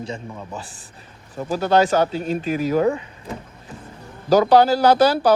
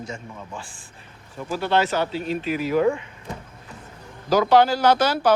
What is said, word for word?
Diyan mga boss. So punta tayo sa ating interior. Door panel natin.